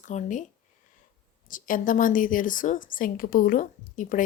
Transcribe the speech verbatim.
తీసుకోండి. ఎంతమందికి తెలుసు శంకు పువ్వులు? ఇప్పుడు